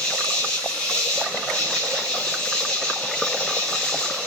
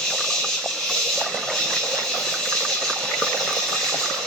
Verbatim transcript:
(no speech)